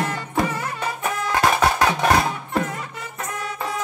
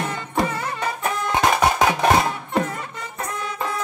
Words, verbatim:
(no speech)